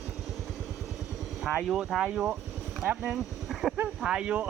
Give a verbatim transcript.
ถ่ายอยู่ถ่ายอยู่แป๊บนึงถ่ายอยู่